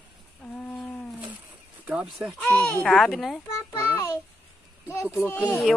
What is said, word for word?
Ah. Cabe certinho. Cabe, né? Papai. Tô colocando.